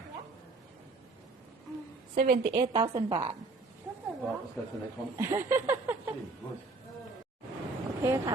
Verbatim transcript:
seventy-eight thousand บาทโอเคค่ะ